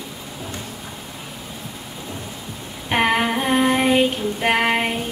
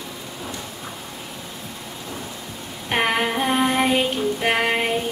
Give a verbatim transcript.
I can buy